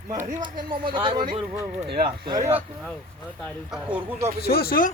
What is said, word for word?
મારી વાત મોમો કરવાની બોલ બોલ બોલ મારી વાત આવ તારી શું શું